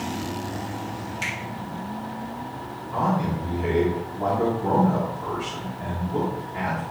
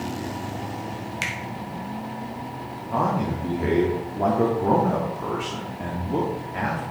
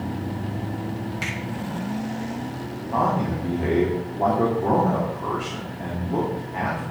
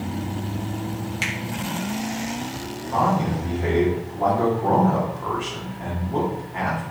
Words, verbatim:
I'm going to behave like a grown-up person and look at